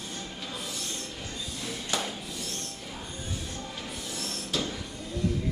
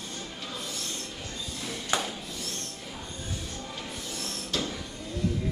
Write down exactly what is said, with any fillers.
(no speech)